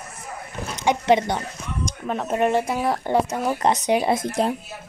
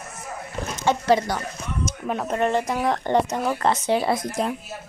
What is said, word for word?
Ay, perdón. Bueno, pero lo tengo, lo tengo que hacer, así que...